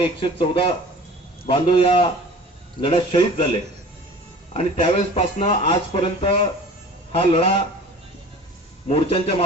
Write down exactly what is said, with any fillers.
एकशे चौदा बांधव या लढ्यात शहीद झाले आणि त्यावेळेसपासून आजपर्यंत हा लढा मोर्चांच्या